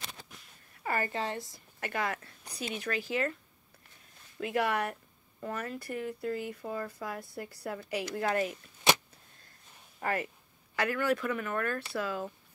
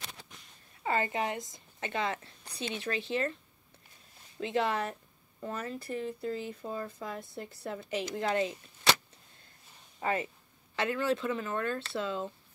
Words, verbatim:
Alright guys, I got C Ds right here. We got one, two, three, four, five, six, seven, eight. We got eight. Alright, I didn't really put them in order, so